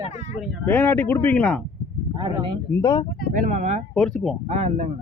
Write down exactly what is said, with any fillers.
பேனாட்டி கொடுப்பீங்களா? இந்த வேணுமாமா? பொரிச்சுக்குவோம். ஆ இந்தாங்க.